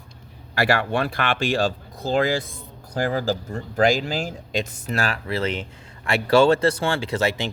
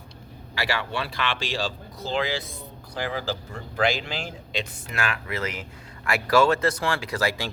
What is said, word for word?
I got one copy of Glorious Clara the Bridesmaid. It's not really... I go with this one because I think